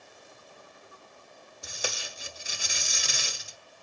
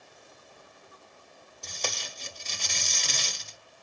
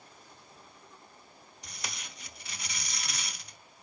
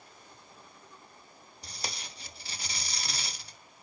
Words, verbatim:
(no speech)